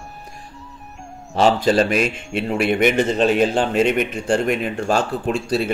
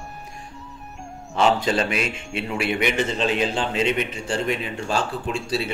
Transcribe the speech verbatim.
ஆம் செல்லமே, என்னுடைய வேண்டுதல்களை எல்லாம் நிறைவேற்றி தருவேன் என்று வாக்கு கொடுத்தீர்கள்